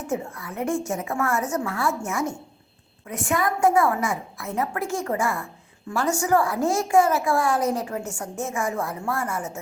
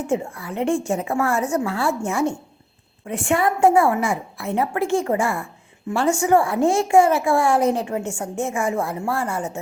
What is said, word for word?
ఇతడు ఆల్రెడీ జనక మహారాజు మహాజ్ఞాని, ప్రశాంతంగా ఉన్నారు. అయినప్పటికీ కూడా మనసులో అనేక రకాలైనటువంటి సందేహాలు, అనుమానాలతో